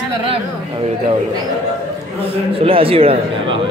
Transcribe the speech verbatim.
A ver, te hablo. Solo es así, ¿verdad?